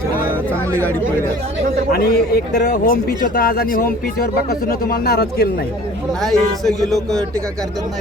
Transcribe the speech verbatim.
चांगली गाडी पडली आणि एक तर होम पिच होता आज आणि होम पिचवर बकासूरनं तुम्हाला नाराज केलं नाही. नाही सगळी लोक टीका करतात नाही